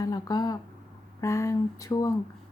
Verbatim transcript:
แล้วก็ร่างช่วง